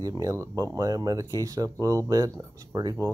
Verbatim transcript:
Give me a, bump my medication up a little bit. That was pretty cool.